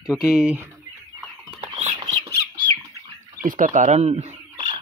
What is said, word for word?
क्योंकि इसका कारण